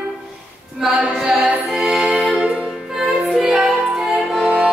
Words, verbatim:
Manches